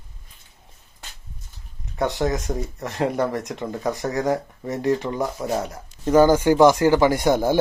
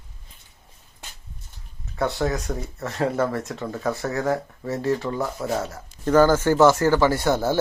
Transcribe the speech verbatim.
കർഷകശ്രീ എല്ലാം വെച്ചിട്ടുണ്ട്. കർഷകന് വേണ്ടിയിട്ടുള്ള ഒരാല. ഇതാണ് ശ്രീ ബാസിയുടെ പണിശാല അല്ലേ?